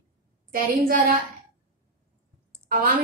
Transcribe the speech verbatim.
Stearins are a Awami